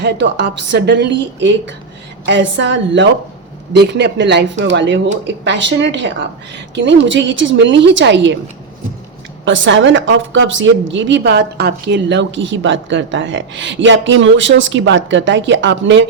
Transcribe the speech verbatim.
है तो आप सडनली एक ऐसा लव देखने अपने लाइफ में वाले हो, एक पैशनेट है आप कि नहीं मुझे ये चीज़ मिलनी ही चाहिए। और सेवन ऑफ कप्स ये ये भी बात आपके लव की ही बात करता है, ये आपके इमोशंस की बात करता है कि आपने